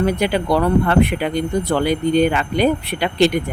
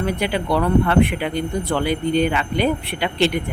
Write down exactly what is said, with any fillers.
ঘামের যে একটা গরম ভাব সেটা কিন্তু জলে দিয়ে রাখলে সেটা কেটে যায়।